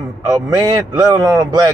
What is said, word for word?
a man, let alone a black